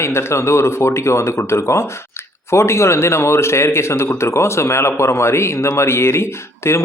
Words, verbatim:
இந்த இடத்துல வந்து ஒரு போர்ட்டிகோ வந்து கொடுத்துருக்கோம். போர்ட்டிகோல இருந்து நம்ம ஒரு ஸ்டேர் கேஸ் வந்து கொடுத்துருக்கோம். ஸோ மேலே போகிற மாதிரி இந்த மாதிரி ஏறி திரும்ப